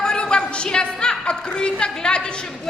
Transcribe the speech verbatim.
Говорю вам честно, открыто, глядячи в глаза.